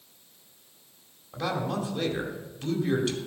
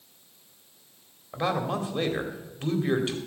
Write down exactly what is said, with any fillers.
About a month later, Bluebeard